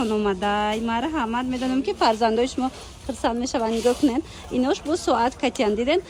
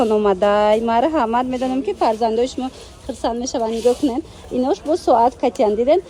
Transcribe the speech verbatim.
اومده مرحمت میدونم که فرزندایش ما خرسند میشوند. نگاه کنین ایناش با ساعت کتیان دیدین